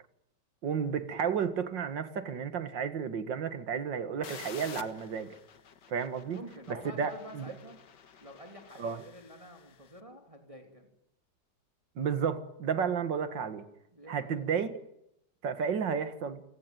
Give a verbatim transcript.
وبتحاول تقنع نفسك ان انت مش عايز اللي بيجاملك، انت عايز اللي هيقولك الحقيقه اللي على مزاجك. فاهم قصدي؟ بس ده لو قال لي حاجه غير اللي انا منتظرها هتضايق جدا. بالظبط، ده بقى اللي انا بقولك عليه. هتتضايق، فايه اللي هيحصل؟